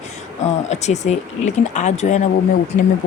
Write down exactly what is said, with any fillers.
अच्छे से। लेकिन आज जो है ना वो मैं उठने में